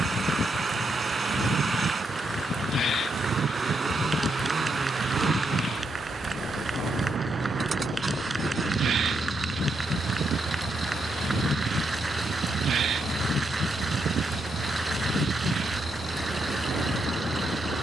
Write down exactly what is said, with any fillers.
(no speech)